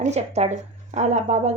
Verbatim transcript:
అని చెప్తాడు. అలా బాబా